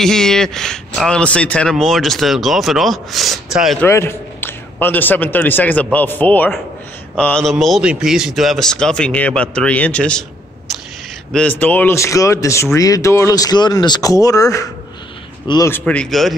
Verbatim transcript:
here. I'm gonna say ten or more just to engulf it all. Tire thread under seven thirty seconds, above four. Uh, on the molding piece, you do have a scuffing here about three inches. This door looks good. This rear door looks good, and this quarter looks pretty good.